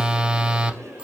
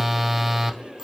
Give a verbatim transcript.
(no speech)